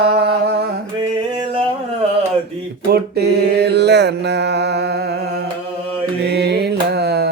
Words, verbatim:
వేలాది పొట్టేలనా